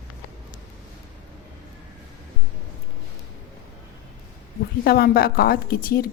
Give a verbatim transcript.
وفي طبعا بقى قاعات كتير